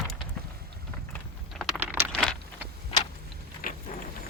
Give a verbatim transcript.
(no speech)